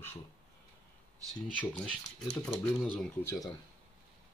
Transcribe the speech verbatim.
Хорошо. Синячок. Значит, это проблемная зонка у тебя там.